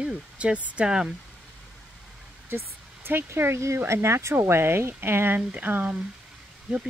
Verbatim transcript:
you. Just, um, just take care of you a natural way, and um, you'll be